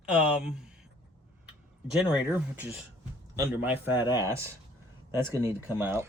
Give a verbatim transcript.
um, generator, which is under my fat ass, that's going to need to come out.